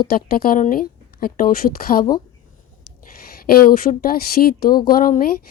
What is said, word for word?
তো একটা কারণে একটা ওষুধ খাবো। এই ওষুধটা শীত ও গরমে